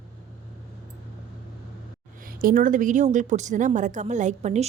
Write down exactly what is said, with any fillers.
என்னோட இந்த வீடியோ உங்களுக்கு பிடிச்சதுன்னா மறக்காமல் லைக் பண்ணி